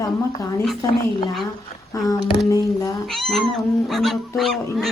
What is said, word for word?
ಅಮ್ಮ ಕಾಣಿಸ್ತಾನೆ ಇಲ್ಲ ಮೊನ್ನೆಯಿಂದ. ನಾನು ಒಂದು ಒಂದು ಹೊತ್ತು ಹಿಂಗೆ